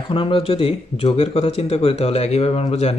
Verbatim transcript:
এখন আমরা যদি যোগের কথা চিন্তা করি তাহলে একইভাবে আমরা জানি